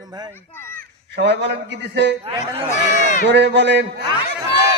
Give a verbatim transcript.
ভাই সবাই বলেন কি দিছে? জোরে বলেন।